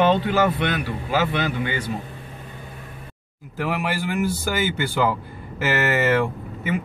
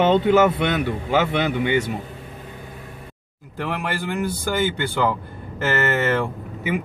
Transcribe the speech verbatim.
alto e lavando, lavando mesmo. Então é mais ou menos isso aí, pessoal. É, tem,